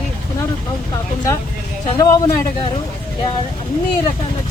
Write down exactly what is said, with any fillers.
పునరుద్ధవం కాకుండా చంద్రబాబు నాయుడు గారు అన్ని రకాల